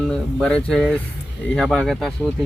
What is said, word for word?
बऱ्याच वेळेस ह्या भागात असं होतं